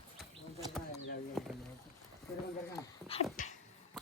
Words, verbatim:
hot